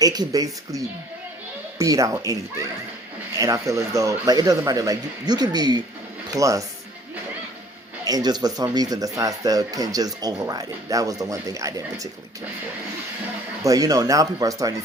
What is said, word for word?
it can basically beat out anything. And I feel as though, like, it doesn't matter, like, you, you can be plus and just for some reason the sidestep can just override it. That was the one thing I didn't particularly care for. But, you know, now people are starting to